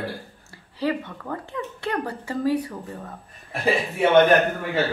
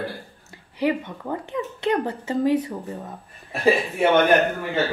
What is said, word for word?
हे भगवान, क्या क्या बदतमीज हो गए हो आप। ऐसी आवाजें आती तो मैं क्या